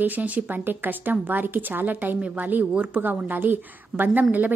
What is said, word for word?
relationship అంటే కష్టం, వారికి చాలా టైం ఇవ్వాలి, ఓర్పుగా ఉండాలి, బంధం నిలబె